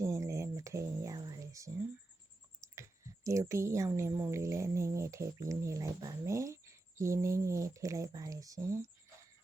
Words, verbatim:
ပြင်လည်းမထည့်ရင်ရပါတယ်ရှင်မြုပ်တီးရောင်နေမှုလေးလည်းအနည်းငယ်ထည့်ပြီးနေလိုက်ပါမယ်ရေနည်းငယ်ထည့်လိုက်ပါတယ်ရှင်